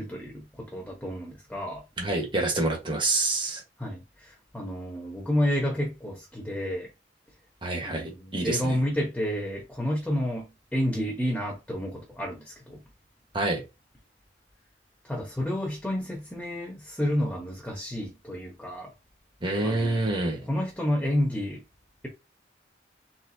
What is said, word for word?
ということだと思うんですが、はい、やらせてもらってます。はい。あの、僕も映画結構好きで、はいはい、いいですね。映画を見てて、この人の演技いいなって思うことあるんですけど、はい。ただそれを人に説明するのが難しいというか、うーん。この人の演技